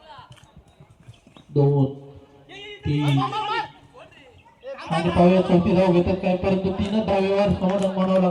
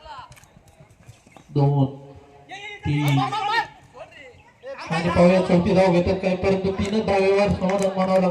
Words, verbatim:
दोन तीन आणि पाहूया चौथी धाव घेतात काय, परंतु तीनच धावेवर समाधान मानावं लागतं.